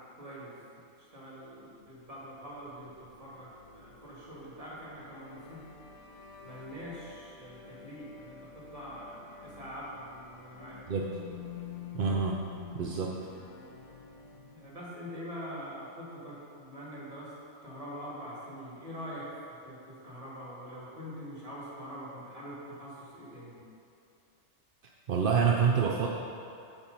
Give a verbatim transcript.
كويس، تشتغل بتدرب غلط، بتتفرج فرق الشغل. انت عارف احنا كمان المفروض ملناش تدريب، انت بتطلع تسع عقد بالظبط. اه بالظبط. بس انت ايه بقى خطتك بما انك درست كهرباء اربع سنين؟ ايه رايك في في الكهرباء؟ ولو كنت مش عاوز كهرباء كنت حابب تخصص ايه تاني؟ والله انا كنت بفكر